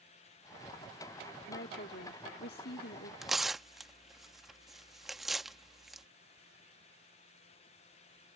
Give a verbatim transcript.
My pleasure. Receiving it.